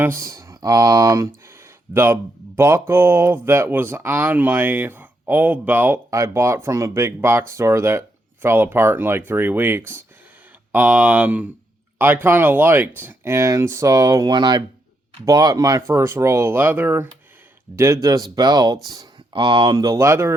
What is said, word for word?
Um, the buckle that was on my old belt, I bought from a big box store that fell apart in like three weeks. Um, I kind of liked. And so when I bought my first roll of leather, did this belt, um, the leather